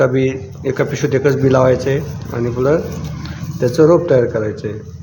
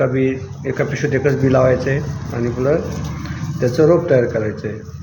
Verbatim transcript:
बी एका पिशवीत एकच बी लावायचं आहे आणि पुढं त्याचं रोप तयार करायचं आहे.